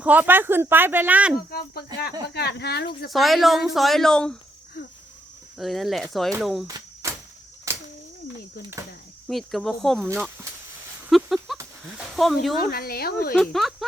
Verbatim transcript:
ขอไปขึ้นไปไปล้านก็ประกาศประกาศหาลูกสะใภ้ซอยลงซอยลงเออนั่นแหละซอยลงมีดเพิ่นก็ได้มีดก็บ่คมเนาะคมอยู่นั่นแล้วเว้ย